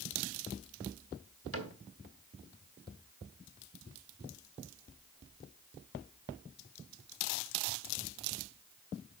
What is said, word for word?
(no speech)